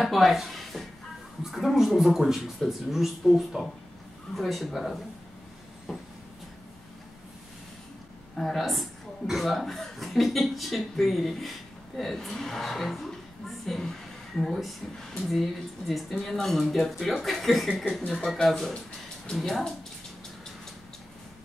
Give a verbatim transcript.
Давай. Когда мы уже там закончим, кстати? Я уже что устал. Давай еще два раза. Раз, два, три, четыре, пять, шесть, семь, восемь, девять, десять. Ты меня на ноги отвлек, как, как мне показывают. Я